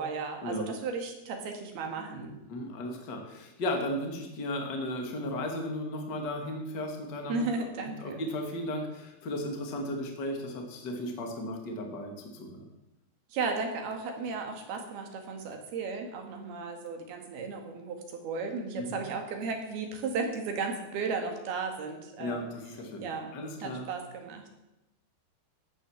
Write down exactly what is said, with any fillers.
Ja, also ja. Das würde ich tatsächlich mal machen. Hm, alles klar. Ja, dann wünsche ich dir eine schöne Reise, wenn du nochmal dahin fährst mit deiner Danke. Auf jeden Fall vielen Dank für das interessante Gespräch. Das hat sehr viel Spaß gemacht, dir dabei zuzuhören. Ja, danke auch. Hat mir auch Spaß gemacht, davon zu erzählen, auch nochmal so die ganzen Erinnerungen hochzuholen. Und jetzt habe ich auch gemerkt, wie präsent diese ganzen Bilder noch da sind. Ja, das ist sehr schön. Ja, alles klar. Hat Spaß gemacht.